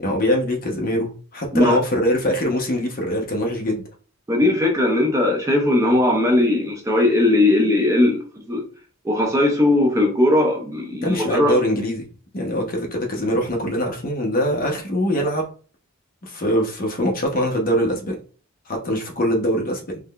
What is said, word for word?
يعني هو بيعمل ايه كازيميرو؟ حتى ما هو ما في الريال في اخر موسم ليه في الريال كان وحش جدا. ما دي الفكرة، إن أنت شايفه إن هو عمال ي- مستواه يقل يقل يقل، وخصائصه في الكورة ده مش لاعب دوري مجرد. انجليزي يعني، هو كده كده كازيميرو احنا كلنا عارفين ان ده اخره يلعب في في, في ماتشات معانا في الدوري الاسباني، حتى مش في كل الدوري الاسباني.